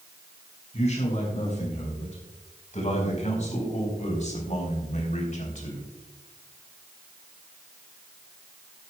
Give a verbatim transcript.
You shall lack nothing, Herbert, that either counsel or verse of mine may reach unto.